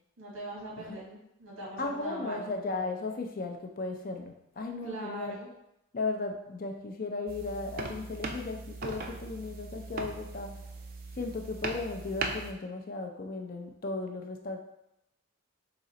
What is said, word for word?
No te vas a perder, no te va a pasar Ah, nada bueno, o sea, malo. ya es oficial que puede serlo. Ay, no, genial. Claro. La verdad, ya quisiera ir a, a Cincelejo, ya quisiera que tú vinieras aquí a Bogotá. Siento que podríamos divertirnos demasiado comiendo en todos los restaurantes.